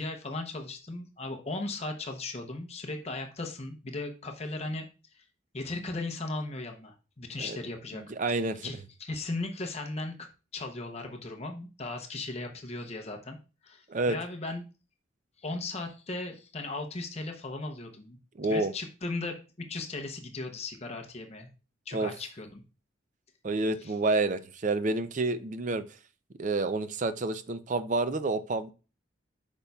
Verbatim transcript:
bir ay falan çalıştım. Abi on saat çalışıyordum. Sürekli ayaktasın. Bir de kafeler hani yeteri kadar insan almıyor yanına. Bütün Evet. işleri yapacak. Aynen. Kesinlikle senden k- çalıyorlar bu durumu. Daha az kişiyle yapılıyor diye zaten. Ve Evet. abi ben on saatte hani altı yüz T L falan alıyordum. Ve O. çıktığımda üç yüz T L'si gidiyordu sigara artı yemeğe. Çok aç Of. çıkıyordum. Ay, evet, bu bayağı ilaçmış. Yani benimki bilmiyorum. e, on iki saat çalıştığım pub vardı da o pub